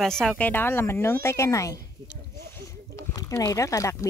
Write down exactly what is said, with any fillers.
Và sau cái đó là mình nướng tới cái này. Cái này rất là đặc biệt.